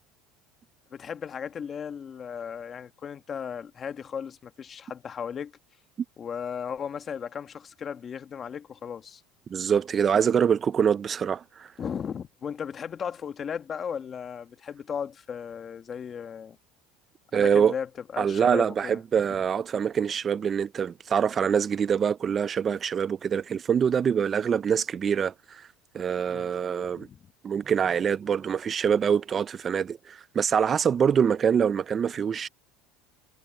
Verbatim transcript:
بتحب الحاجات اللي هي ال- يعني تكون انت هادي خالص، مفيش حد حواليك، وهو مثلا يبقى كام شخص كده بيخدم عليك وخلاص. بالظبط كده، وعايز اجرب الكوكونات بصراحة. وانت بتحب تقعد في اوتيلات بقى، ولا بتحب تقعد في زي اماكن اللي أه هي بتبقى لا لا، الشباب وكده؟ بحب اقعد في اماكن الشباب، لان انت بتتعرف على ناس جديدة بقى كلها شبهك شباب وكده، لكن الفندق ده بيبقى الاغلب ناس كبيرة. مم. أه ممكن عائلات برضو، مفيش شباب قوي بتقعد في فنادق. بس على حسب برضو المكان، لو المكان ما فيهوش